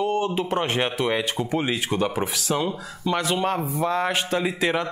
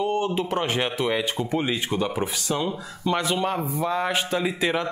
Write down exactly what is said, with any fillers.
todo o projeto ético-político da profissão, mas uma vasta literatura